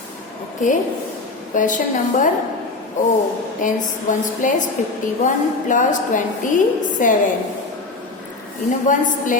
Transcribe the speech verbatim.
Okay, question number O. Tens ones place fifty-one plus twenty-seven. In ones place